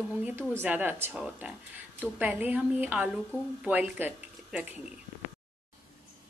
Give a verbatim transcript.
होंगे तो वो ज़्यादा अच्छा होता है। तो पहले हम ये आलू को बॉईल करके रखेंगे।